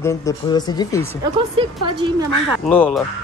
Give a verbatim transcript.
Depois vai ser difícil. Eu consigo, pode ir, minha mãe vai. Lola,